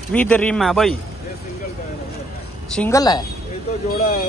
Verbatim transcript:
With rim है भाई, single है, ये तो जोड़ा है।